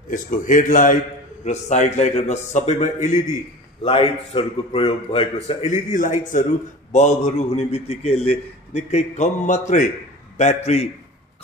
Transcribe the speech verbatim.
यसको हेडलाइट र साइड लाइटहरुमा सबैमा एलईडी लाइट्सहरुको प्रयोग भएको छ। एलईडी लाइट्सहरु बल्बहरु हुने बित्तिकै यसले निकै कम मात्रै ब्याट्री